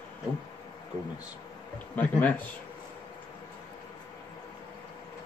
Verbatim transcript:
Oh, goodness. Make a mess.